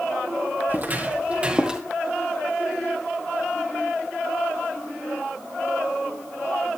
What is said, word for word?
(no speech)